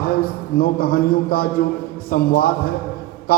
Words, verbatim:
नौ कहानियों का जो संवाद है